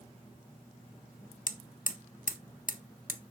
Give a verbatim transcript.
(no speech)